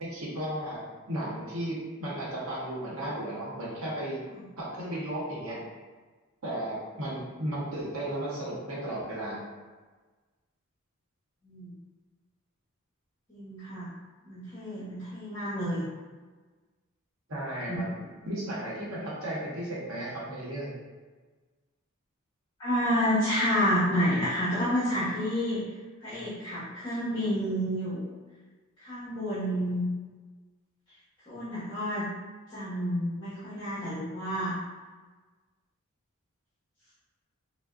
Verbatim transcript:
ไม่คิดว่าหนังที่มันอาจจะฟังดูเหมือนน่าเบื่อเนาะเหมือนแค่ไปขับเครื่องบินรบอย่างเงี้ยแต่มันมันตื่นเต้นแล้วมันสนุกได้ตลอดเวลาอืมจริงค่ะมันเท่มันเท่มากเลยใช่ครับมีฉากไหนที่ประทับใจเป็นพิเศษไหมอะครับในเรื่องอ่าฉากไหนนะคะก็ต้องเป็นฉากที่พระเอกขับเครื่องบินอยู่ข้างบนคืออ้นน่ะก็จำไม่ค่อยได้แต่รู้ว่า